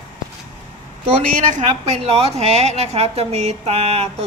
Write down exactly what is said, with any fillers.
ตัวนี้นะครับเป็นล้อแท้นะครับจะมีตาตัว